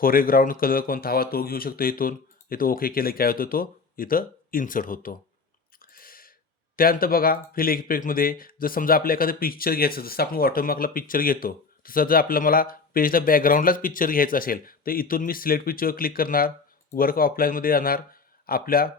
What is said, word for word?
फोरेग्राऊंड colour कोणता हवा तो घेऊ शकतो इथून. इथं ओके केलं काय होतं, तो इथं इन्सर्ट होतो. त्यानंतर बघा फिल इफेक्टमध्ये जर समजा आपल्या एखादं पिक्चर घ्यायचं, जसं आपण वॉटरमार्कला पिक्चर घेतो तसं जर आपलं मला पेजला बॅकग्राऊंडलाच पिक्चर घ्यायचं असेल तर इथून मी सिलेक्ट पिक्चरवर क्लिक करणार, वर्क ऑफलाईनमध्ये जाणार, आपल्या